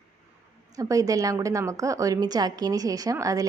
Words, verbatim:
അപ്പോൾ ഇതെല്ലാം കൂടി നമുക്ക് ഒരുമിച്ചാക്കിയതിന് ശേഷം അതിൽ